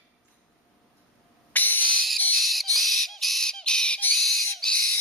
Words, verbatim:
(no speech)